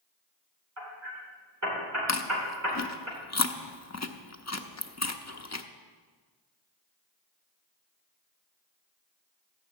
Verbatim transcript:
(no speech)